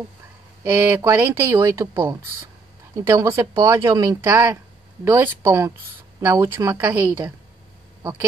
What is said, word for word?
é, quarenta e oito pontos. Então, você pode aumentar dois pontos na última carreira, ok?